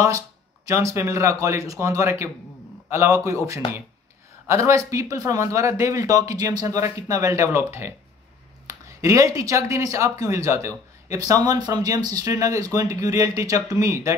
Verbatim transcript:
Last chance पे मिल रहा college, उसको हंदवारा के अलावा कोई ऑप्शन नहीं है। Otherwise people from Handwara they will talk कि जीएमसी हंदवारा कितना वेल डेवलप्ड है। रियलिटी चेक देने से आप क्यों हिल जाते हो? If someone from GMC Srinagar is going to give reality check to me that